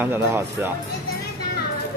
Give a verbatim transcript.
长长的好吃啊！